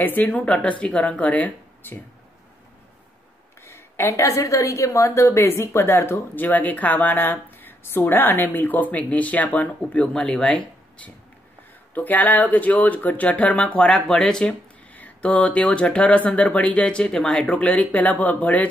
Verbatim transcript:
એસિડનું તટસ્થીકરણ કરે છે. એન્ટાસિડ તરીકે મંદ બેઝિક પદાર્થો જેવા કે ખાવાના સોડા અને મિલ્ક ઓફ મેગ્નેશિયા પણ ઉપયોગમાં લેવાય છે. તો ખ્યાલ આવ્યો કે જેઓ જઠરમાં ખોરાક ભળે છે તો તેઓ જઠર રસ અંદર ભળી જાય છે, તેમાં હાઇડ્રોક્લોરિક પહેલા ભળે